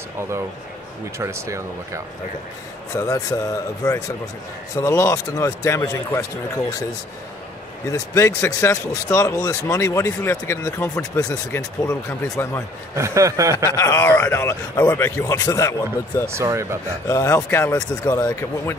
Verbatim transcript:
although we try to stay on the lookout. Okay, so that's a, a very exciting question. So the last and the most damaging question, of course, is you're this big, successful startup, all this money. Why do you feel you have to get in the conference business against poor little companies like mine? All right, I'll, I won't make you answer that one. But uh, sorry about that. Uh, Health Catalyst has got a. When,